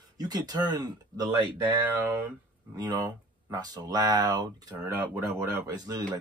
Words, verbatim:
You can turn the light down, you know, not so loud. You can turn it up, whatever, whatever. It's literally like